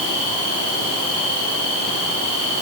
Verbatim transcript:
(no speech)